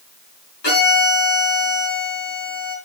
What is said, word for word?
(no speech)